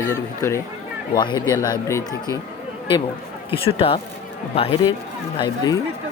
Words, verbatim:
এর ভিতরে ওয়াহেদিয়া লাইব্রেরি থেকে এবং কিছুটা বাইরের লাইব্রেরি